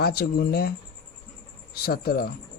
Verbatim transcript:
पाँच गुने सत्रह